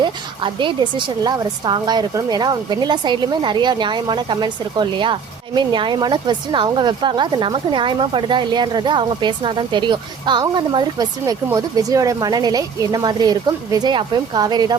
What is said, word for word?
அதே டெசிஷனில் அவர் ஸ்ட்ராங்காக இருக்கணும். ஏன்னா வெண்ணிலா சைட்லையுமே நிறைய நியாயமான கமெண்ட்ஸ் இருக்கும் இல்லையா, ஐ மீன் நியாயமான கொஸ்டின் அவங்க வைப்பாங்க, அது நமக்கு நியாயமாக படுதா இல்லையான்றது அவங்க பேசினா தான் தெரியும். அவங்க அந்த மாதிரி கொஸ்டின் வைக்கும்போது விஜயோட மனநிலை என்ன மாதிரி இருக்கும், விஜய் அப்பயும் காவேரி தான்